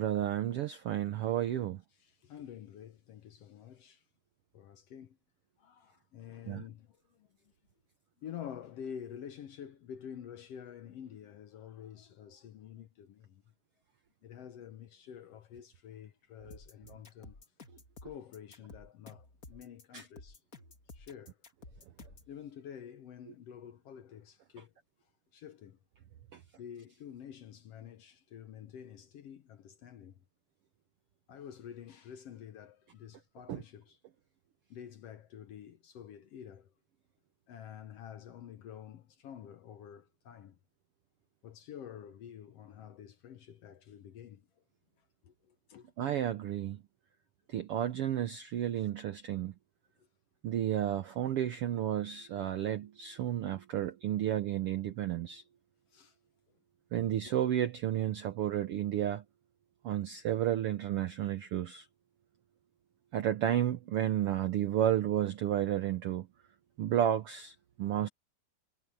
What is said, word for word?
Brother, I'm just fine. How are you? I'm doing great. Thank you so much for asking. Yeah. And you know, the relationship between Russia and India has always uh, seemed unique to me. It has a mixture of history, trust, and long term cooperation that not many countries share. Even today, when global politics keep shifting, the two nations manage to maintain a steady understanding. I was reading recently that this partnership dates back to the Soviet era and has only grown stronger over time. What's your view on how this friendship actually began? I agree. The origin is really interesting. The uh, foundation was uh, laid soon after India gained independence, when the Soviet Union supported India on several international issues. At a time when uh, the world was divided into blocs, Mos-